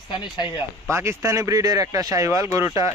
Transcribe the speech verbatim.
পাকিস্তানি শাহিওয়াল, পাকিস্তানি ব্রিডের একটা শাহিওয়াল গরুটা